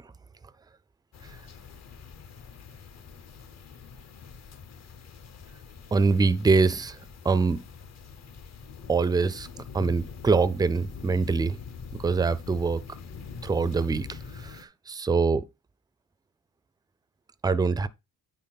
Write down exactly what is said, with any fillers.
On weekdays, I'm always, I mean, clocked in mentally because I have to work throughout the week. So I don't ha-